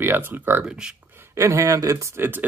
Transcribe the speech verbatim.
be absolute garbage. In hand, it's it's